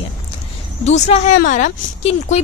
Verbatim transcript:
दूसरा है हमारा कि कोई